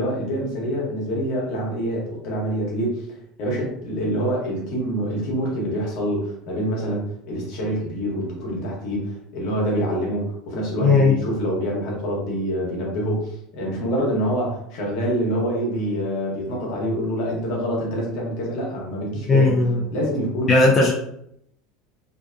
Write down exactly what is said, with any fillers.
البيئه المثاليه بالنسبه لي هي العمليات، اوضه العمليات. ليه؟ يا باشا، اللي هو التيم التيم ورك اللي بيحصل ما بين مثلا الاستشاري الكبير والدكتور اللي تحتيه، اللي هو ده بيعلمه وفي نفس الوقت مم. بيشوف لو بيعمل حاجه غلط بي بينبهه. آه، مش مجرد ان هو شغال اللي هو ايه بي آه، بيتنطط عليه ويقول له لا انت ده غلط، انت لازم تعمل كذا. لا، ما بتجيش كده. مم. لازم يكون يعني انت ش...